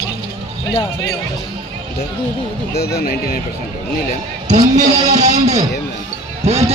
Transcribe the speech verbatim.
ninety nine percent